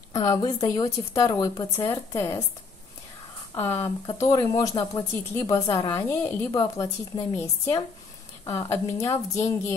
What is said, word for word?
вы сдаете второй ПЦР-тест, который можно оплатить либо заранее, либо оплатить на месте, обменяв деньги